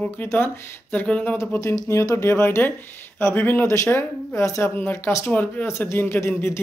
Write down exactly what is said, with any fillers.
উপকৃত হন, যার কারণে আমাদের প্রতিনিয়ত ডে বাই ডে বিভিন্ন দেশে আছে আপনার কাস্টমার আছে দিনকে দিন বৃদ্ধি